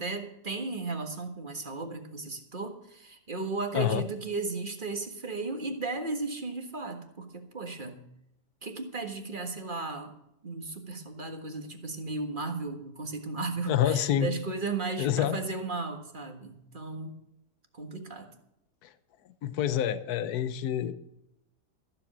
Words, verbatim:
até tem relação com essa obra que você citou, eu acredito Aham. que exista esse freio e deve existir de fato, porque, poxa, o que que pede de criar, sei lá, um super soldado, coisa do tipo assim, meio Marvel, conceito Marvel Aham, das sim. coisas, mas pra fazer Exato. o mal, sabe? Então, complicado. Pois é, é, a gente.